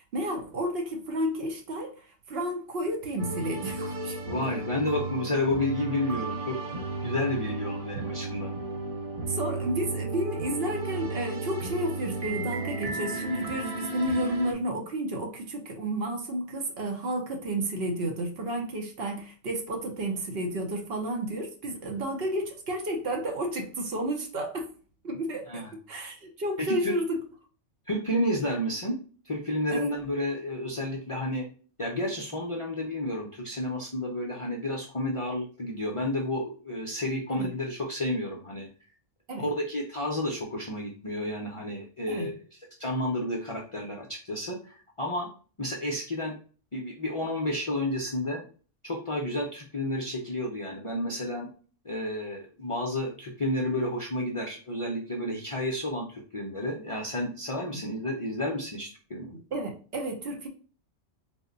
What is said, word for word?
Meğer oradaki Frankenstein Franco'yu temsil ediyormuş. Vay, ben de bak bu sefer bu bilgiyi bilmiyorum. Çok güzel bir bilgi oldu benim açımdan. Sonra biz filmi izlerken e, çok şey yapıyoruz, böyle dalga geçiyoruz. Şimdi diyoruz biz bunun yorumlarını okuyunca o küçük masum kız e, halkı temsil ediyordur. Frankenstein despotu temsil ediyordur falan diyoruz. Biz e, dalga geçiyoruz. Gerçekten de o çıktı sonuçta. Evet. Çok Peki Türk, şaşırdık. Türk filmi izler misin? Türk Evet, filmlerinden böyle e, özellikle hani ya gerçi son dönemde bilmiyorum Türk sinemasında böyle hani biraz komedi ağırlıklı gidiyor. Ben de bu e, seri evet, komedileri çok sevmiyorum. Hani evet, oradaki tarzı da çok hoşuma gitmiyor. Yani hani e, evet, işte canlandırdığı karakterler açıkçası. Ama mesela eskiden bir, bir bir on on beş yıl öncesinde çok daha güzel Türk filmleri çekiliyordu yani. Ben mesela e, bazı Türk filmleri böyle hoşuma gider. Özellikle böyle hikayesi olan Türk filmleri. Yani sen sever misin? İzler, izler misin hiç Türk filmi? evet, evet, Türk